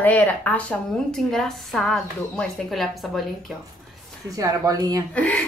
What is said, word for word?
A galera acha muito engraçado. Mãe, você tem que olhar pra essa bolinha aqui, ó. Se tirar a bolinha.